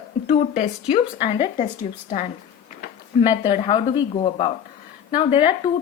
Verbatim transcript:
two test tubes and a test tube stand. Method, how do we go about? Now there are two